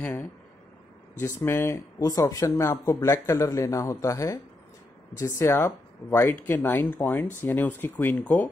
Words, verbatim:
हैं जिसमें उस ऑप्शन में आपको ब्लैक कलर लेना होता है जिससे आप वाइट के नाइन पॉइंट्स यानी उसकी क्वीन को